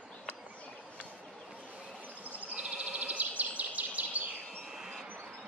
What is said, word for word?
(no speech)